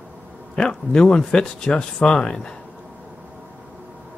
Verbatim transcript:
Yeah, new one fits just fine.